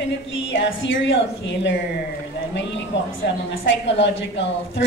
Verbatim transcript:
Definitely a serial killer. Mahilig ko ako sa mga psychological